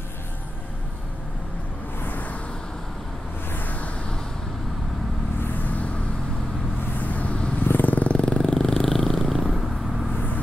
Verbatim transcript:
(no speech)